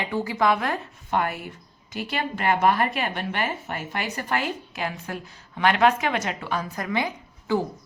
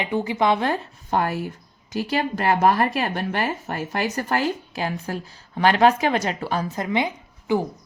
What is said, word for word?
To की power five, ठीक है, बाहर क्या है वन बाय फाइव, फाइव से फाइव कैंसिल, हमारे पास क्या बचा टू, आंसर में टू।